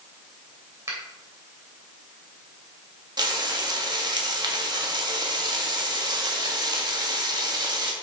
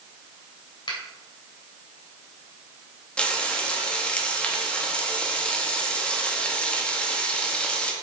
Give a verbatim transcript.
(no speech)